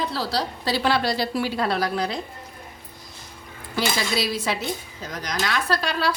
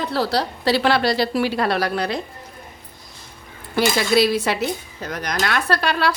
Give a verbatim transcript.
घातलं होतं तरी पण आपल्याला त्यात मीठ घालावं लागणार आहे याच्या ग्रेव्हीसाठी. हे बघा, आणि असं करणार